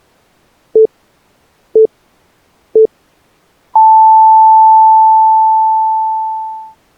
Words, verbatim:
(no speech)